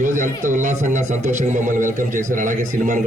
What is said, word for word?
ఈరోజు ఎంత ఉల్లాసంగా సంతోషంగా మమ్మల్ని వెల్కమ్ చేశారు. అలాగే సినిమాని